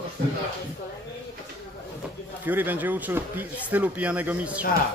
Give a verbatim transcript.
Fury będzie uczył pi stylu pijanego mistrza.